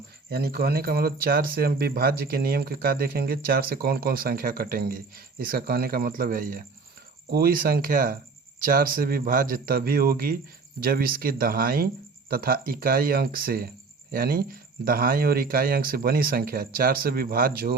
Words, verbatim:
यानी कहने का मतलब चार से हम विभाज्य के नियम के क्या देखेंगे, चार से कौन कौन संख्या कटेंगी, इसका कहने का मतलब यही है। कोई संख्या चार से विभाज्य तभी होगी जब इसके दहाई तथा इकाई अंक से, यानी दहाई और इकाई अंक से बनी संख्या चार से विभाज्य हो